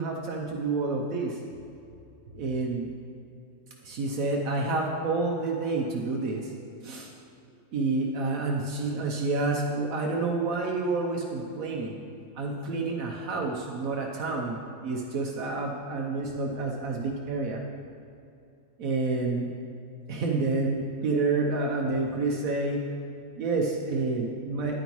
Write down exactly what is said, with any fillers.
have time to do all of this? And she said, I have all the day to do this. And she, and she asked, I don't know why you always complaining. I'm cleaning a house, not a town. It's just a, and it's not as, as big area. And and then Peter uh, and then Chris say, yes, uh, my